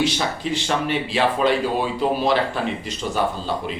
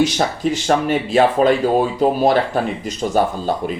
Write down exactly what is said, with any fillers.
এই সাক্ষীর সামনে বিয়া পড়াই দেওয়া হইতো মোর একটা নির্দিষ্ট জাফ আল্লাহ করি